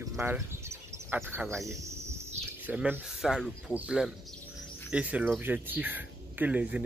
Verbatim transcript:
mal à travailler. C'est même ça le problème. Et c'est l'objectif que les